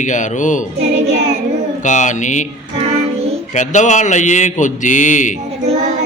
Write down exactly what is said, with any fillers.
జరిగారు. కానీ పెద్దవాళ్ళయ్యే కొద్దీ